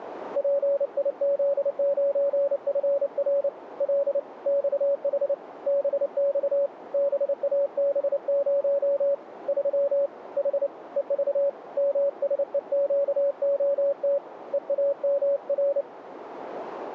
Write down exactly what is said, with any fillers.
(no speech)